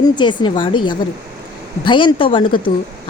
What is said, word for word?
చేసిన వాడు ఎవరు? భయంతో వణుకుతూ